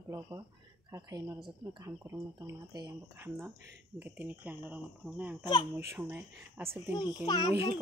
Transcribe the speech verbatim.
blogo kakai nor jotno kaham korongno tongna tei ang bo kaham no hingke tini piang rok no phunuknai ang tamo mui songnai asuk din hingke mui.